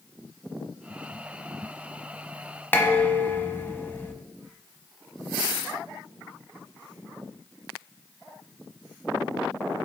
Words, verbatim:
(no speech)